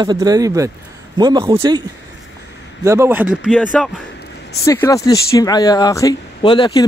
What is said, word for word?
في الدراري بان. المهم اخوتي دابا واحد البياسه سي كلاس اللي شتي معايا اخي، ولكن